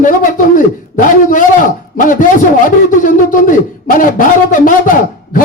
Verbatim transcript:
నిలబడుతుంది. దాని ద్వారా మన దేశం అభివృద్ధి చెందుతుంది. మన భారత మాత